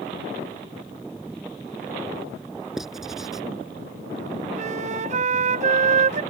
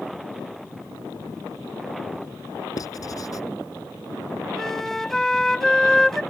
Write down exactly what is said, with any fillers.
(no speech)